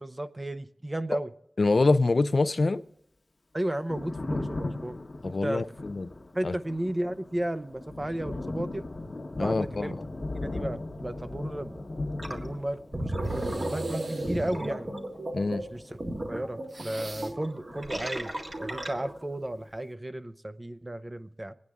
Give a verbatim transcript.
بالظبط، هي دي دي جامده قوي. الموضوع ده موجود في مصر هنا؟ ايوه يا عم، موجود في الاقصر واسوان. طب والله انت فل ده. حته في النيل يعني، فيها المسافه عاليه والمسافه واطيه، اه وعندك اللي هي فاهم. المينا دي بقى بقى طابور طابور ميه، مش ميه مصر كبيره قوي يعني. مش مم. مش سفينه صغيره، ده فندق فندق عادي يعني. انت قاعد في اوضه ولا حاجه، غير السفينه غير البتاع.